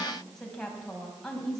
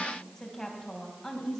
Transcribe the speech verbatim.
said Capitola, uneasily.